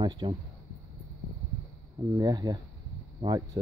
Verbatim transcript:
Nice, John. And yeah, yeah. Right, so